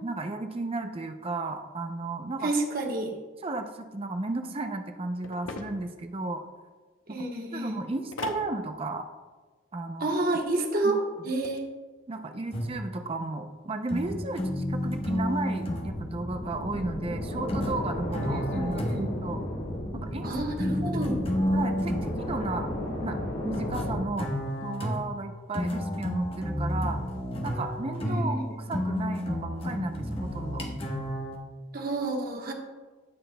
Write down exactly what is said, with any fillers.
なんかやる気になるというか、あの、なんか、確かに。そうだとちょっとなんかめんどくさいなって感じがするんですけど、うんう例えばもうインん。スタグラムとか、あの、ああ、インスタええなんか YouTube とかも、まあでも YouTube って比較的長いやっぱ動画が多いので、ショート動画の方がおすすめなんですけど、なんかインスああ、なるほど。タ、はい、て適度な、な短さの動画がいっぱいレシピが載ってるから、なんか面倒うん。くさくないのばっかりなんですよ、ほとんど。ああ、は